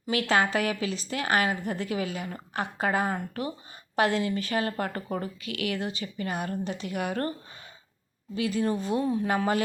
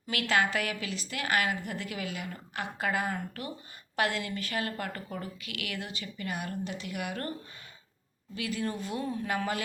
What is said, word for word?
మీ తాతయ్య పిలిస్తే ఆయన గదికి వెళ్ళాను. అక్కడ అంటూ పది నిమిషాల పాటు కొడుక్కి ఏదో చెప్పిన అరుంధతి గారు ఇది నువ్వు నమ్మలే